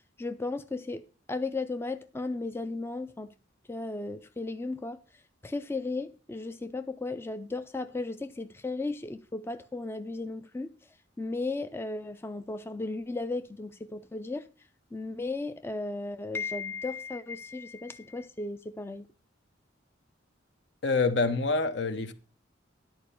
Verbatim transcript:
Je pense que c'est, avec la tomate, un de mes aliments, enfin en tout cas euh, fruits et légumes quoi, préférés. Je sais pas pourquoi, j'adore ça. Après, je sais que c'est très riche et qu'il faut pas trop en abuser non plus. Mais, euh, enfin, on peut en faire de l'huile avec, donc c'est pour te dire. Mais euh, j'adore ça aussi. Je sais pas si toi c'est c'est pareil. Euh, bah moi, euh, les